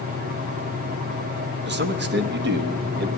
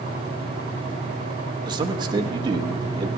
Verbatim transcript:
To some extent, you do.